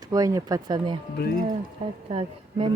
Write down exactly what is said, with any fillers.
Двойні пацани. Так, так.